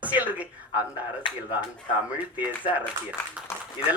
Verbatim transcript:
அரசியல் இருக்கு. அந்த அரசியல் தான் தமிழ் தேச அரசியல். இதெல்லாம்